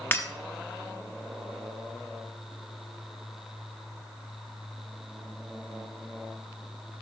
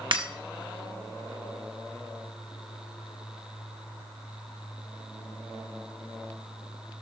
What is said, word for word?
(no speech)